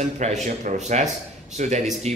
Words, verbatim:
pressure process, so that is